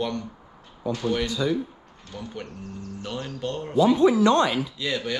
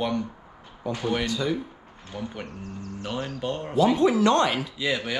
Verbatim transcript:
one. One point two. One point nine bar. One point nine. Yeah, but.